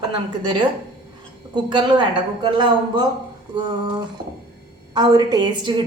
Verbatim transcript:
അപ്പം നമുക്കിതൊരു കുക്കറിൽ വേണ്ട, കുക്കറിലാവുമ്പോൾ ആ ഒരു ടേസ്റ്റ് കിട്ടും.